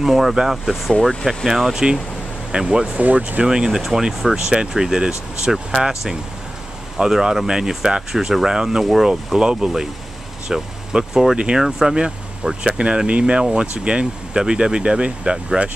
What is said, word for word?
More about the Ford technology and what Ford's doing in the twenty-first century that is surpassing other auto manufacturers around the world globally. So look forward to hearing from you or checking out an email once again, w w w dot gratiot